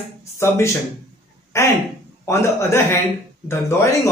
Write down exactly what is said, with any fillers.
submission, and on the other hand, the lowering